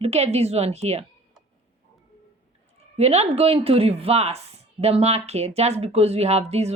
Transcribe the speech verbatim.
Look at this one here. We're not going to reverse the market just because we have this